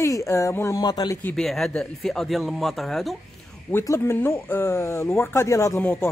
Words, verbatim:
مول الماطر اللي كيبيع هاد الفئه ديال الماطر هادو ويطلب منه الورقه ديال هذا الموتور